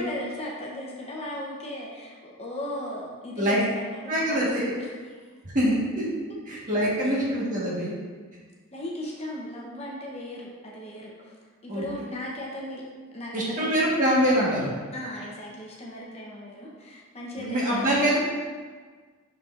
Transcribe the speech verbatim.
తెలుసా అర్థం చేసుకుంటే మనం ఊకే ఓ ఇది లైక్ కదండి. లైక్ అంటే ఇష్టం కదండి. లైక్ ఇష్టం. లవ్ అంటే వేరు. అది వేరు. ఇప్పుడు ఓకే. నాకి అతన్ని ఇష్టం నాకతన్ని వేరు, ప్రేమ వేరు అంటారు. ఆ! ఎగ్జాక్ట్‌లీ. ఇష్టం వేరు, ప్రేమ వేరు. మంచిగా మీ తెలుసు. అబ్బాయిలకైతే